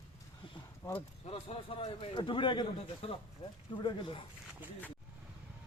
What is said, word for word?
টুপিটা কে টুপিটা কে